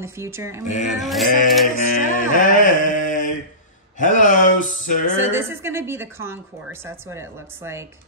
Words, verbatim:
the future, and we and got hey, hey, hey, hello, sir. So this is going to be the concourse. That's what it looks like.